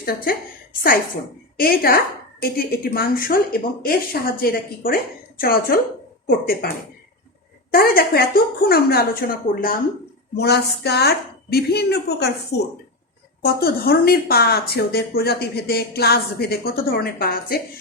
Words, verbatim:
এটা হচ্ছে সাইফন। এটা এটি এটি মাংসল এবং এর সাহায্যে এরা কি করে চলাচল করতে পারে। তাহলে দেখো এতক্ষণ আমরা আলোচনা করলাম মোলাস্কার বিভিন্ন প্রকার ফুড, কত ধরনের পা আছে ওদের, প্রজাতি ভেদে ক্লাস ভেদে কত ধরনের পা আছে।